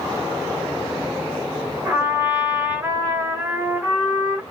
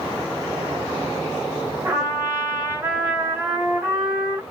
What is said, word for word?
(no speech)